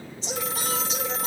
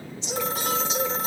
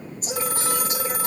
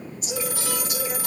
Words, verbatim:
(no speech)